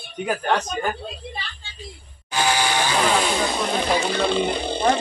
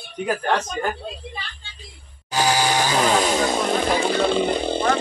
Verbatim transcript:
ঠিক আছে, আসছি। হ্যাঁ